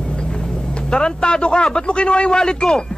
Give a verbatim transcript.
Tarantado ka! Ba't mo kinuha yung wallet ko?